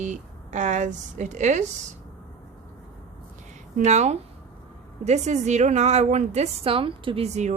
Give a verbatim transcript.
as it is. Now this is zero. Now I want this sum to be zero.